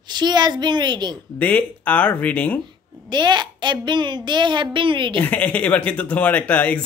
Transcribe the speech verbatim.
She has been reading. They are reading. They have been. They have been reading. এবার কিন্তু তোমার একটা